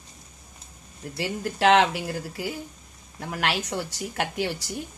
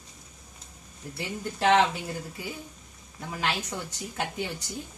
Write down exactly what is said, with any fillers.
இது வெந்துட்டா அப்படிங்கிறதுக்கு நம்ம நைஃபை வச்சு கத்தியை வச்சு